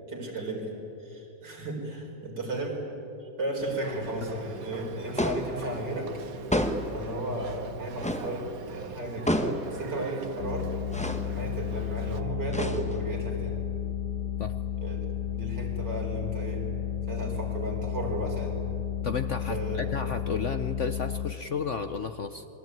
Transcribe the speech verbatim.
اكيد مش هكلمك. انت فاهم؟ هي نفس الفكره خلاص، هي مش عليك مش على غيرك، اللي هو هي خلاص قررت حاجه زي كده، بس انت بقى لك القرار انت لما اللي هم بعدوا ورجعت لك تاني. صح. يعني دي الحته بقى اللي انت ايه ساعتها هتفكر بقى، انت حر بقى ساعتها. طب انت هت- آه، ساعتها هتقول لها ان انت لسه عايز تخش الشغل ولا هتقول لها خلاص؟